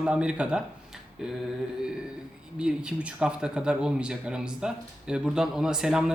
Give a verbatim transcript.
Amerika'da bir iki buçuk hafta kadar olmayacak aramızda. Buradan ona selamlar.